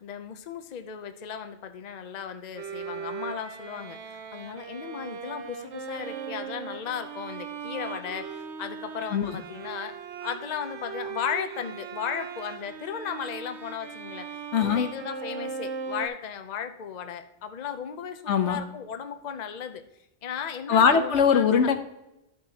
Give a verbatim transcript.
இந்த முசு முசு இதை வச்சுலாம் வந்து பார்த்தீங்கன்னா நல்லா வந்து செய்வாங்க. அம்மாலாம் சொல்லுவாங்க. அதனால என்னம்மா இதெல்லாம் புதுசு புதுசாக இருக்கு, அதெல்லாம் நல்லா இருக்கும் இந்த கீரை வடை. அதுக்கப்புறம் வந்து ஆமா. பார்த்தீங்கன்னா அதெல்லாம் வந்து பார்த்தீங்கன்னா வாழைத்தண்டு வாழைப்பூ அந்த திருவண்ணாமலையெல்லாம் போனால் வச்சுக்கோங்களேன், ஆஹா. இந்த இதுதான் ஃபேமஸே வாழைத்த வாழைப்பூ வடை அப்படிலாம் ரொம்பவே ஆமா. சூப்பராக இருக்கும், உடம்புக்கும் நல்லது. ஏன்னா என்ன வாழைப்பூல ஒரு உருண்டை சொல்லுவாங்கன்னா